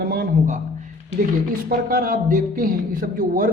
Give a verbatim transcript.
समान होगा। देखिए इस प्रकार आप देखते हैं ये सब जो वर्ग